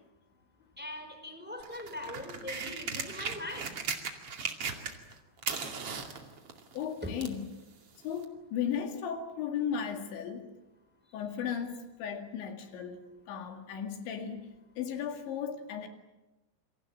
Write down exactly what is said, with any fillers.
And emotional balance really blew my mind. Okay. So when I stopped proving myself, confidence felt natural, calm, and steady instead of forced and